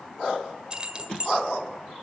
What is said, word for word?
(no speech)